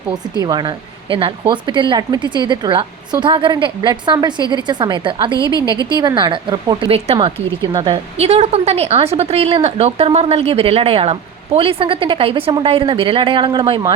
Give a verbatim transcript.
പോസിറ്റീവാണ്. എന്നാൽ ഹോസ്പിറ്റലിൽ അഡ്മിറ്റ് ചെയ്തിട്ടുള്ള സുധാകരന്റെ ബ്ലഡ് സാമ്പിൾ ശേഖരിച്ച സമയത്ത് അത് എ ബി നെഗറ്റീവ് എന്നാണ് റിപ്പോർട്ടിൽ വ്യക്തമാക്കിയിരിക്കുന്നത്. ഇതോടൊപ്പം തന്നെ ആശുപത്രിയിൽ നിന്ന് ഡോക്ടർമാർ നൽകിയ വിരലടയാളം പോലീസ് സംഘത്തിന്റെ കൈവശമുണ്ടായിരുന്ന വിരലടയാളങ്ങളുമായി